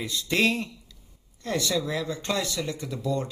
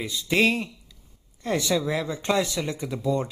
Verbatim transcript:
Is D. Okay, so we have a closer look at the board